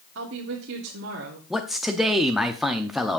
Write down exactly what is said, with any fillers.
I'll be with you tomorrow. What's today, my fine fellow?